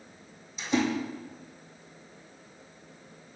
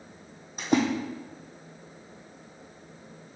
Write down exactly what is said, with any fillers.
(no speech)